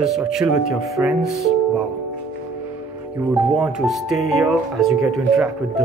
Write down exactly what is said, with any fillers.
or chill with your friends, wow, you would want to stay here as you get to interact with the